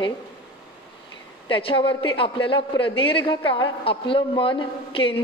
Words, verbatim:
त्याच्यावरती आपल्याला प्रदीर्घ काळ आपलं मन केंद्रित